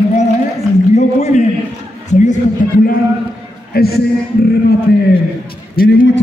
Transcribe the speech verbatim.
Se desvió muy bien. Se vio espectacular ese remate. Tiene mucho.